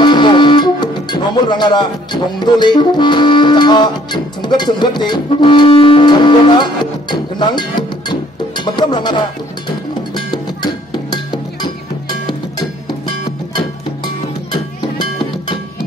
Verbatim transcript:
ngomul rangara gongdole caa cenggat cenggat de gongdona genang betam rangara